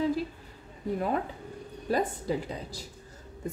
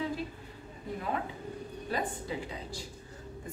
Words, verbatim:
Ji, E not plus delta H.